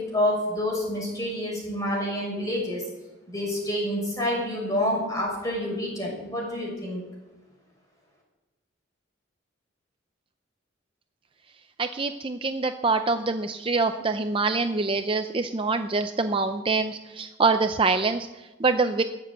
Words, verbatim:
of those mysterious Himalayan villages. They stay inside you long after you return. What do you think? I keep thinking that part of the mystery of the Himalayan villages is not just the mountains or the silence, but the way